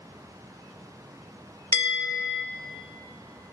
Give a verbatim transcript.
(no speech)